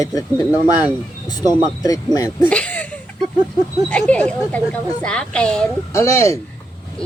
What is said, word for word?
Treatment naman, stomach treatment. Ay, utang ka mo sa akin. Alin?